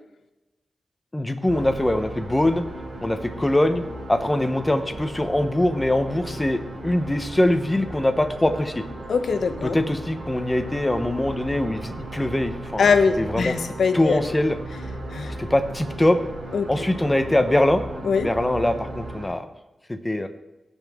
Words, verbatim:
Du coup, on a fait ouais, on a fait Bonn, on a fait Cologne. Après, on est monté un petit peu sur Hambourg, mais Hambourg, c'est une des seules villes qu'on n'a pas trop appréciées. OK, d'accord. Peut-être aussi qu'on y a été à un moment donné où il il pleuvait, enfin, Ah oui, c'était vraiment c'est pas idéal. torrentiel. C'était pas tip top. OK. Ensuite, on a été à Berlin. Oui. Berlin, là, par contre, on a c'était, heu